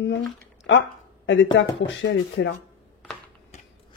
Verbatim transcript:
Non. Ah, elle était accrochée, elle était là.